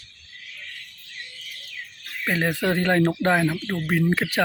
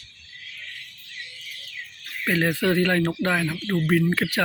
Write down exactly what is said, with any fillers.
เป็นเลเซอร์ที่ไล่นกได้นะครับดูบินกระจาย